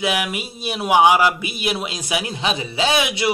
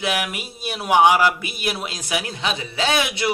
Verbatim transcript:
إسلامي وعربي وإنساني هذا لا يجوز.